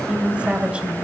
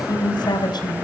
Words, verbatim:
Savage.